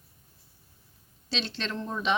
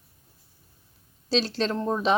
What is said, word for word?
Deliklerim burada.